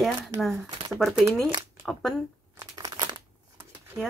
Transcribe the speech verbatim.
ya. Nah seperti ini, open ya.